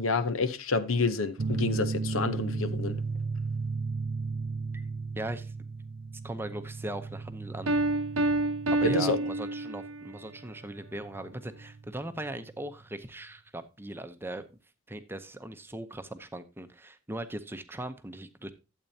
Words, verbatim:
Jahren echt stabil sind, im Gegensatz jetzt zu anderen Währungen. Ja, ich, es kommt halt, glaube ich, sehr auf den Handel an. Aber ja, ja man sollte schon auf, man sollte schon eine stabile Währung haben. Ich meine, der Dollar war ja eigentlich auch recht stabil. Also der, der ist auch nicht so krass am Schwanken. Nur halt jetzt durch Trump und durch